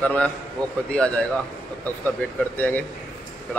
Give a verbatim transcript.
अगर मैं वो खुद ही आ जाएगा तब तक उसका वेट करते रहेंगे।